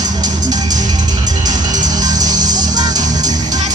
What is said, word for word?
(no speech)